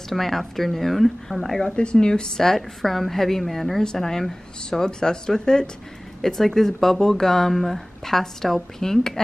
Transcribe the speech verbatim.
to my afternoon. Um, I got this new set from Heavy Manners and I am so obsessed with it. It's like this bubblegum pastel pink.